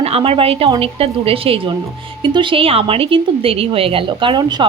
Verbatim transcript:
আমার বাড়িটা অনেকটা দূরে সেই জন্য, কিন্তু সেই আমারই কিন্তু দেরি হয়ে গেল, কারণ সব